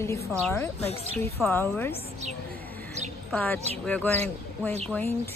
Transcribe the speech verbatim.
Really far, like three four hours, but we're going we're going